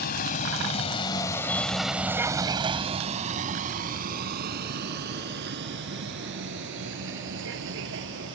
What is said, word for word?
(no speech)